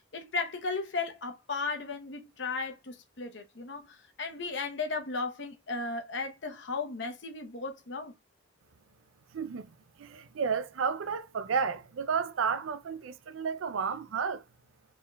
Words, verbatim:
It practically fell apart when we tried to split it, you know, and we ended up laughing uh, at how messy we both were. Yes, how could I forget? Because that muffin tasted like a warm hug.